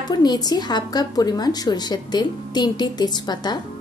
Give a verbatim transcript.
তারপর নিয়েছি half cup পরিমাণ সরিষার তেল, তিনটি তেজপাতা,